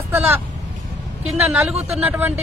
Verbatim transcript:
కింద నలుగుతున్నటువంటి